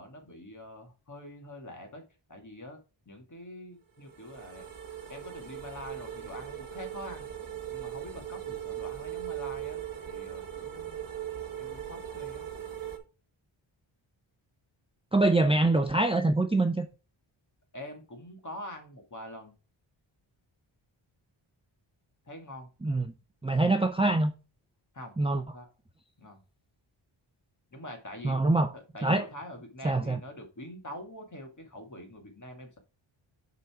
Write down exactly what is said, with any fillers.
Ờ, nó bị, ờ, hơi hơi lạ đấy, tại vì á những cái như kiểu là em có từng đi Malai rồi thì đồ ăn cũng khá khó ăn, nhưng mà không biết Bangkok thì sợ đồ ăn nó giống Malai á, thì, ờ, em cũng sốc ghê á. Có bao giờ mày ăn đồ Thái ở thành phố Hồ Chí Minh chưa? Em cũng có ăn một vài lần. Thấy ngon. Ừ. Mày thấy nó có khó ăn không? Không, Ngon không? Ngon. Nhưng mà tại vì Ngon đúng không? tại vì Đấy. đồ Thái ở Việt Nam Sao thì sao? nó được biến tấu theo cái khẩu vị người Việt Nam em sợ